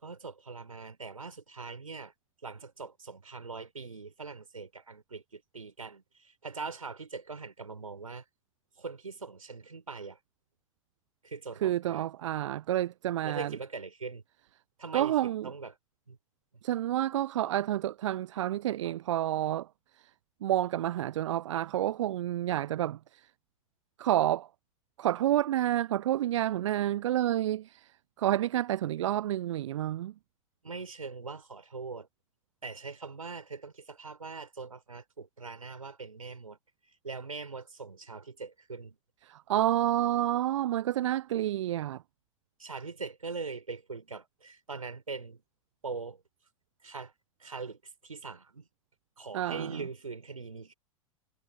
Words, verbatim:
ก็จบทรมานแต่ว่าสุดท้ายเนี่ยหลังจากจบสงครามร้อยปีฝรั่งเศสกับอังกฤษหยุดตีกันพระเจ้าชาวที่เจ็ดก็หันกลับมามองว่าคนที่ส่งฉันขึ้นไปอ่ะคือโจนคือโจนออฟอาร์ก็เลยจะมาแล้วเธอคิดว่าเกิดอะไรขึ้นทำไมถึงต้องแบบฉันว่าก็เขาทางทางชาวที่เจ็ดเองพอมองกลับมาหาโจนออฟอาร์เขาก็คงอยากจะแบบขอขอโทษนางขอโทษวิญญาณของนางก็เลยขอให้มีการไต่สวนอีกรอบนึงหรือมั้งไม่เชิงว่าขอโทษแต่ใช้คำว่าเธอต้องคิดสภาพว่าโจนออฟอาร์ถูกปราณาว่าเป็นแม่มดแล้วแม่มดส่งชาวที่เจ็ดขึ้นอ๋อมันก็จะน่าเกลียดชาวที่เจ็ดก็เลยไปคุยกับตอนนั้นเป็นโป๊ปคาลิกซ์ที่สามขอให้ลื้อฟื้นคดีนี้